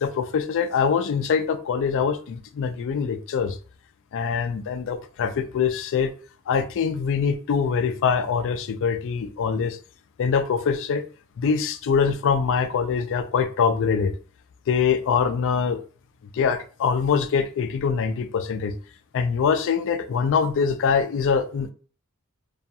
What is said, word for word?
The professor said I was inside the college, I was teaching, uh, giving lectures. And then the traffic police said, I think we need to verify all your security, all this. Then the professor said, these students from my college, they are quite top graded. They earn, uh, they are almost get eighty to ninety percentage. And you are saying that one of this guy is a